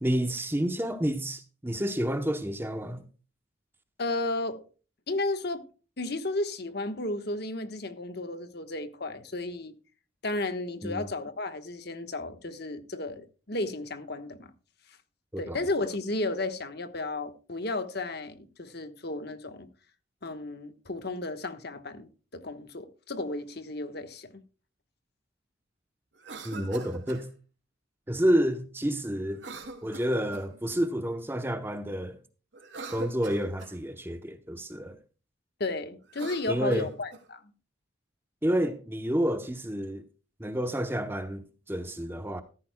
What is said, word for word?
你行销，你你是喜欢做行销吗？呃，应该是说，与其说是喜欢，不如说是因为之前工作都是做这一块，所以当然你主要嗯，找的话，还是先找就是这个类型相关的嘛。对，但是我其实也有在想，要不要不要再就是做那种嗯普通的上下班的工作，这个我也其实也有在想。嗯，我懂这。可是其实我觉得不是普通上下班的工作也有他自己的缺点，就是了。对，就是有好有因为坏吧。因为你如果其实能够上下班准时的话，